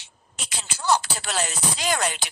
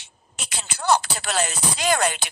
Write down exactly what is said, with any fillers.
It can drop to below zero degrees.